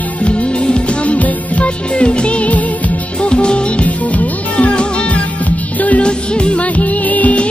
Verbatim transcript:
tulus mahi